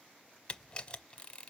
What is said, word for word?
(no speech)